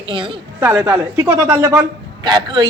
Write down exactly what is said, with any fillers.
चालेल चालेल किती होता चालले पण काकू